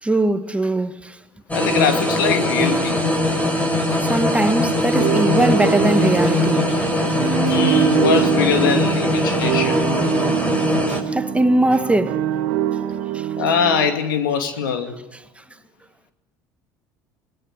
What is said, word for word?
True, true. And the graphics like reality. Sometimes that is even better than reality. Mm, worlds bigger than imagination. That's immersive. Ah, I think emotional.